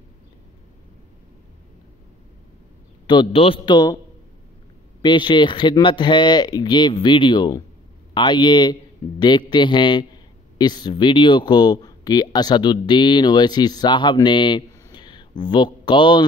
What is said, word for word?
तो दोस्तों पेशे खिदमत है ये वीडियो। आइए देखते हैं इस वीडियो को कि असदुद्दीन ओवैसी साहब ने वो कौन